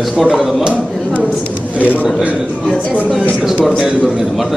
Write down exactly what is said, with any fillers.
Escort,